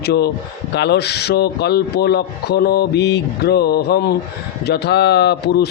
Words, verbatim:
কালস্য কল্পলক্ষণ বিগ্রহম যথা পুরুষ